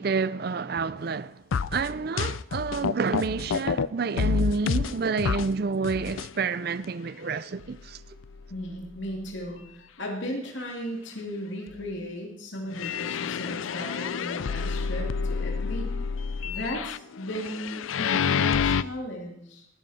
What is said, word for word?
uh, outlet. I'm not a gourmet chef by any means, but I enjoy experimenting with recipes. Me, me too. I've been trying to recreate some of the dishes I tried on my last trip to Italy. That's been a huge challenge.